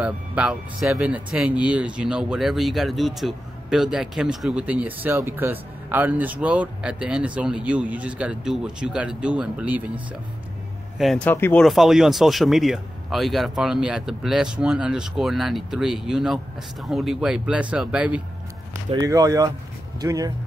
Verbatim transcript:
about seven to ten years, you know, whatever you got to do to build that chemistry within yourself, because out in this road, at the end, it's only you. You just got to do what you got to do and believe in yourself. And tell people to follow you on social media. Oh, you got to follow me at the blessed one underscore ninety-three. You know, that's the only way. Bless up, baby. There you go, y'all. Junior.